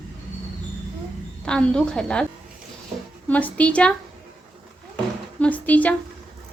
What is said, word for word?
तांदूळ खायला मस्तीच्या मस्तीच्या